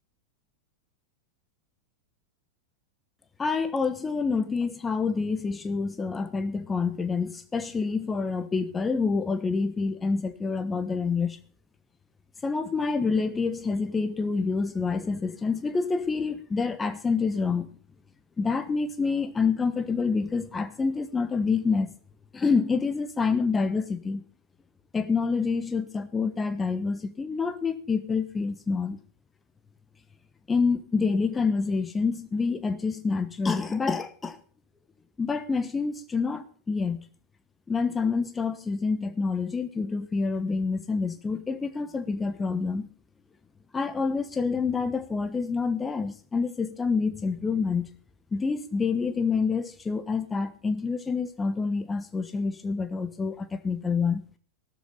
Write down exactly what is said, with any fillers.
I also notice how these issues uh, affect the confidence, especially for uh, people who already feel insecure about their English. Some of my relatives hesitate to use voice assistants because they feel their accent is wrong. That makes me uncomfortable because accent is not a weakness, it is a sign of diversity. Technology should support that diversity, not make people feel small. In daily conversations, we adjust naturally, but but machines do not yet. When someone stops using technology due to fear of being misunderstood, it becomes a bigger problem. I always tell them that the fault is not theirs and the system needs improvement. These daily reminders show us that inclusion is not only a social issue but also a technical one.